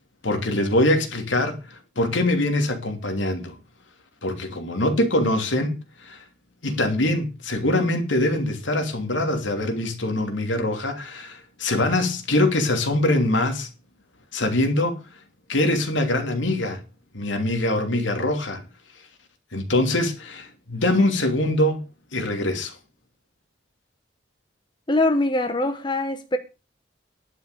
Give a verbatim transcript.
porque les voy a explicar por qué me vienes acompañando. Porque como no te conocen, y también seguramente deben de estar asombradas de haber visto una hormiga roja, se van a, quiero que se asombren más sabiendo que eres una gran amiga, mi amiga hormiga roja. Entonces, dame un segundo y regreso. La hormiga roja espe